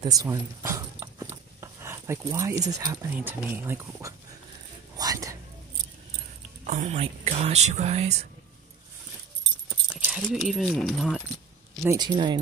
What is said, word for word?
This one. Like, why is this happening to me? Like, what? Oh my gosh, you guys. Like, how do you even not... nineteen ninety-nine